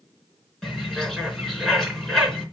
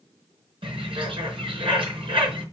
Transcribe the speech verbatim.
(no speech)